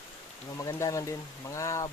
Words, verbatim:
Mga maganda man din. Mga